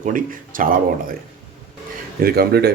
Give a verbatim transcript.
పొడి చాలా బాగుంటుంది. ఇది కంప్లీట్